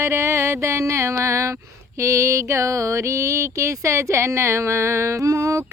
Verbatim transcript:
वरदनवा हे गौरी के सजनवा मुख